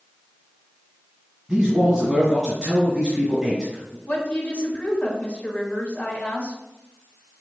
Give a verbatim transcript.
These walls were not to tell what these people ate. What do you disapprove of, Mister Rivers? I asked.